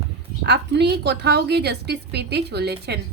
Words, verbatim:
আপনি কোথাও গিয়ে জাস্টিস পেতে চলেছেন।